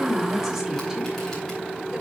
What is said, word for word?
(no speech)